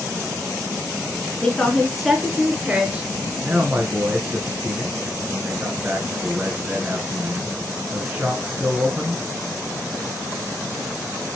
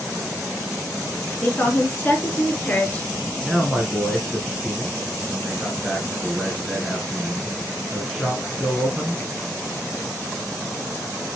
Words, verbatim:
They saw him step into his carriage. Now, my boy, said the Phoenix, when they got back to the ledge that afternoon, are the shops still open?